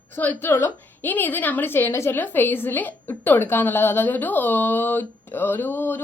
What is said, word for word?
So ഇത്രേ ഉള്ളൂ. ഇനി ഇത് നമ്മൾ ചെയ്യേണ്ട വെച്ചാൽ ഫേസിൽ ഇട്ട് കൊടുക്കുക എന്നുള്ളത്. അതായത് ഒരു ഒരു